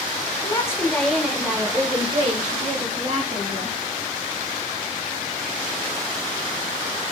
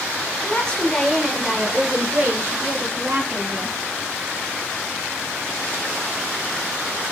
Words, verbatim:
That's from Diana and I are old and brave to be able to laugh over.